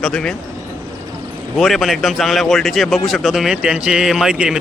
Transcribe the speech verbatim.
तुम्ही गोरे पण एकदम चांगल्या क्वालिटीचे बघू शकता तुम्ही त्यांची माहिती